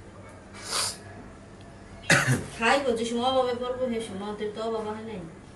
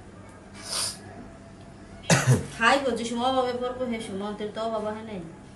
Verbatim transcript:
খাইবো যে সময় অভাবে পড়বো সে সময় তো অভাব হয় নাই।